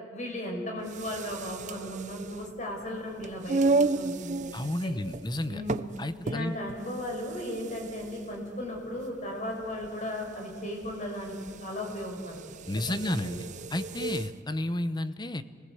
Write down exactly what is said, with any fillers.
వీళ్ళు ఎంతమంది వాళ్ళు మనం చూస్తే అసలు నాకు ఇలా భయమేస్తుంది. అవునండి. నిజంగా. అయితే తను ఇలాంటి అనుభవాలు ఏంటంటే అండి పంచుకున్నప్పుడు తర్వాత వాళ్ళు కూడా అవి చేయకుండా దానికి చాలా ఉపయోగపడుతుంది. నిజంగానండి. అయితే తనేమైందంటే